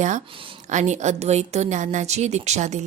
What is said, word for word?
आणि अद्वैत ज्ञानाची दीक्षा दिली.